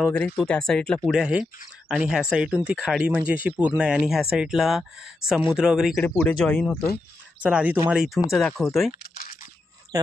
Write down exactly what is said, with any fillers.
वगैरे तो त्या साईडला पुढे आहे आणि ह्या साईडून ती खाडी म्हणजे अशी पूर्ण आहे आणि ह्या साईडला समुद्र वगैरे इकडे पुढे जॉईन होतोय। चला आधी तुम्हाला इथूनचं दाखवतोय।